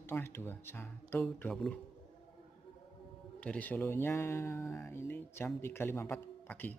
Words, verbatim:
setengah dua, satu dua puluh. Dari Solonya ini jam tiga lima puluh empat pagi.